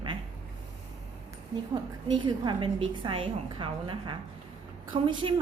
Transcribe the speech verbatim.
ไหมนี่นี่คือความเป็นบิ๊กไซส์ของเขานะคะเขาไม่ใช่